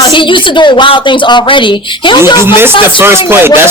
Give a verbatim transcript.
He used to doing wild things already. He you you missed the first point. That's